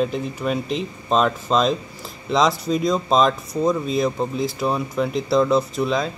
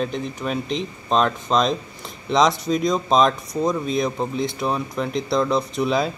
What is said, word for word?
that is the twenty part five. Last video part four we have published on twenty-third of July.